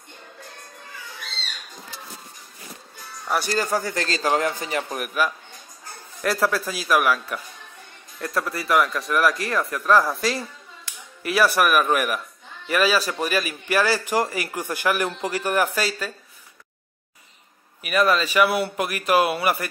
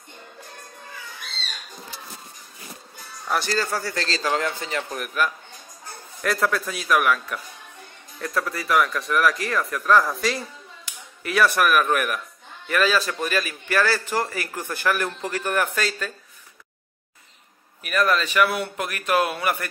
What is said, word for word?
Así de fácil se quita, lo voy a enseñar por detrás. Esta pestañita blanca. Esta pestañita blanca se le da aquí, hacia atrás, así. Y ya sale la rueda. Y ahora ya se podría limpiar esto e incluso echarle un poquito de aceite. Y nada, le echamos un poquito, un aceite